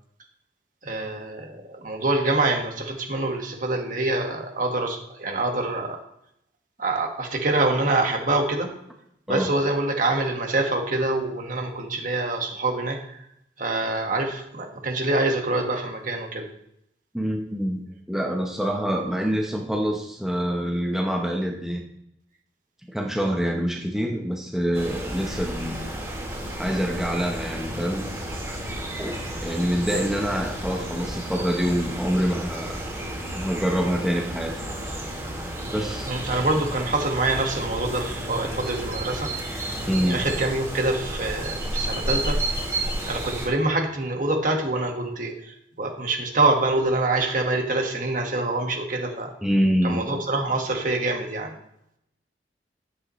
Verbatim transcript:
آه، موضوع الجامعة يعني ما استفدتش منه بالاستفادة اللي هي أقدر أس- يعني أقدر أ- أفتكرها وإن أنا أحبها وكده. بس اه. هو زي ما بقول لك عامل المسافة وكده، وإن أنا ما كنتش ليا صحاب هناك، فعارف ما ما كانش ليا أي ذكريات بقى في المكان وكده. مم. لا انا الصراحه مع اني لسه مخلص آه، الجامعه بقالي قد ايه، كام شهر يعني مش كتير، بس آه، لسه عايز ارجع لها يعني فاهم. يعني متضايق ان انا خلاص خلصت الفتره دي وعمري ما ه- هجربها تاني في حياتي. بس. مم، أنا برضو كان حصل معايا نفس الموضوع ده في فترة المدرسة. يعني مم. آخر كام يوم كده في في سنة تالتة، أنا كنت بلم حاجتي من الأوضة بتاعتي، وأنا كنت بقى مش مستوعب بقى الأوضة اللي أنا عايش فيها بقالي ثلاث سنين هسيبها وأمشي وكده، فكان الموضوع مم. بصراحة مؤثر فيا جامد يعني.